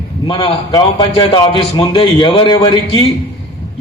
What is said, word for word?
మన గ్రామ పంచాయతీ ఆఫీస్ ముందే ఎవరెవరికి